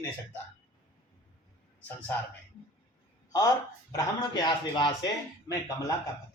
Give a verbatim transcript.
नहीं सकता संसार में। और ब्राह्मणों के आशीर्वाद से मैं कमला का